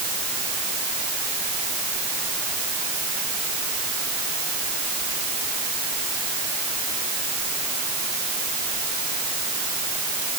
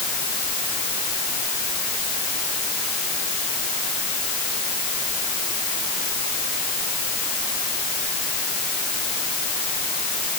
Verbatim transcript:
(no speech)